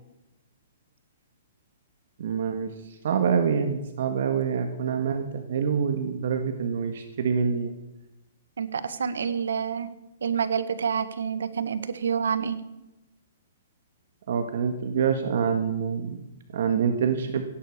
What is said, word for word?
مش صعب أوي يعني، صعب أوي أكون عملت حلو لدرجة إنه يشتري مني. انت اصلا ايه ال- إيه المجال بتاعك يعني؟ ده كان انترفيو عن ايه؟ أو كان انترفيو عن عن internship